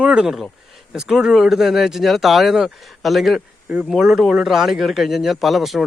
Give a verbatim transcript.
screw ഇടുന്നുണ്ടല്ലോ, screw ഇടുന്നത് എന്താ വെച്ച് കഴിഞ്ഞാൽ താഴെ നിന്ന് അല്ലെങ്കിൽ മുകളിലോട്ട് മുകളിലോട്ട് റാണി കയറി കഴിഞ്ഞ് കഴിഞ്ഞാൽ പല പ്രശ്നങ്ങളും